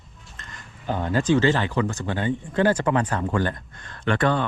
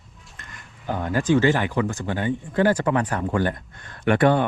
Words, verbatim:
น่าจะอยู่ได้หลายคนพอสมควรนะก็น่าจะประมาณสามคนแหละแล้วก็